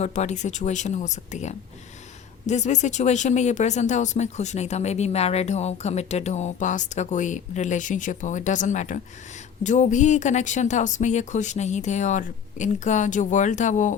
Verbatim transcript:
Third party situation हो सकती है। जिस भी सिचुएशन में ये पर्सन था उसमें खुश नहीं था, मे बी मैरिड हो, कमिटेड हो, पास्ट का कोई रिलेशनशिप हो, इट डजेंट मैटर, जो भी कनेक्शन था उसमें ये खुश नहीं थे और इनका जो वर्ल्ड था वो